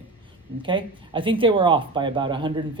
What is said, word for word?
Okay? I think they were off by about one hundred